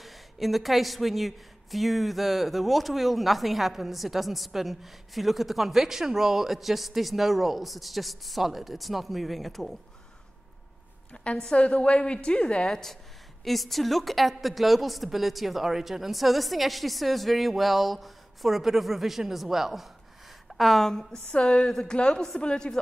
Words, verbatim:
In the case when you view the, the water wheel, nothing happens, it doesn't spin. If you look at the convection roll, it just, there's no rolls, it's just solid, it's not moving at all. And so the way we do that is to look at the global stability of the origin. And so this thing actually serves very well for a bit of revision as well. Um, so the global stability of the